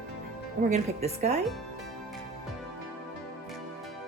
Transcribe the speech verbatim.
And we're gonna pick this guy.